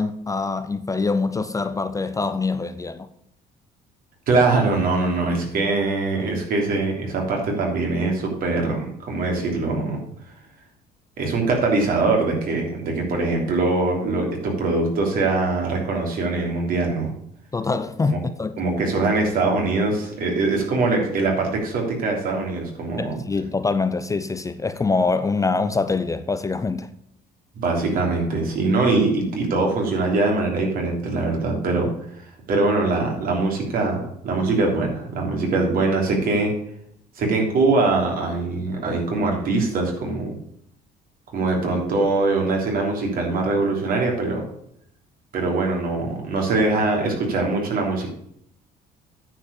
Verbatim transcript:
ha inferido mucho ser parte de Estados Unidos hoy en día, ¿no? Claro, no, no, no, es que, es que ese- esa parte también es súper, ¿cómo decirlo? Es un catalizador de que, de que por ejemplo, lo, que tu producto sea reconocido a nivel mundial, ¿no? Total, Como, exacto. como que solo en Estados Unidos, e- e- es, como la, la parte exótica de Estados Unidos, como Sí, totalmente, sí, sí, sí. Es como una, un satélite, básicamente. básicamente, sí, ¿no? Y, y- y todo funciona ya de manera diferente, la verdad, pero, pero bueno, la, la música, la música es buena, la música es buena, sé que, sé que en Cuba hay, hay como artistas, como, como de pronto de una escena musical más revolucionaria, pero, pero bueno, no, no se deja escuchar mucho la música.